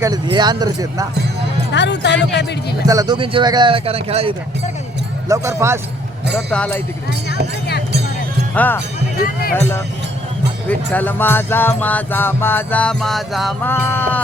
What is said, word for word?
हे आंध्रच आहेत ना, धारूर तालुका बीड जिल्हा. चला दोघींचे वेगळ्या कारण खेळा इथं लवकर फास्ट रथ आलाय तिकडे. हा विठ्ठल विठ्ठल माझा माझा माझा माझा मा